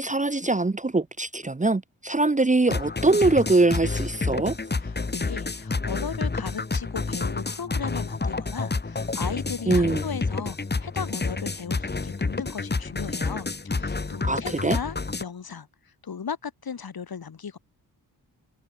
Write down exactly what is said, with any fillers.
사라지지 않도록 지키려면 사람들이 어떤 노력을 할 수 있어? 네, 언어를 가르치고 배우는 프로그램을 만들거나 아이들이 음, 학교에서 해당 언어를 배울 수 있게 돕는 것이 중요해요. 또 아, 그래? 책이나 영상, 또 음악 같은 자료를 남기거나